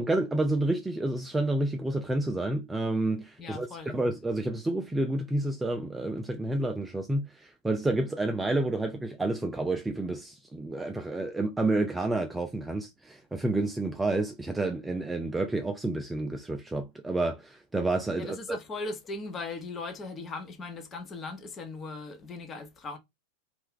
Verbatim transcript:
Aber so ein richtig, also es scheint ein richtig großer Trend zu sein. Ähm, das Ja, heißt, ich voll. habe also ich habe so viele gute Pieces da äh, im Second-Hand-Laden geschossen, weil es da gibt es eine Meile, wo du halt wirklich alles von Cowboy-Stiefeln bis äh, einfach äh, Amerikaner kaufen kannst äh, für einen günstigen Preis. Ich hatte in, in Berkeley auch so ein bisschen gethrift-shoppt, aber da war es Ja, halt, das ist ja voll das Ding, weil die Leute, die haben, ich meine, das ganze Land ist ja nur weniger als dreihundert